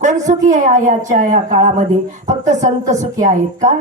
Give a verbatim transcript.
कोण सुखी आहे आजच्या या काळामध्ये? फक्त संत सुखी आहेत का?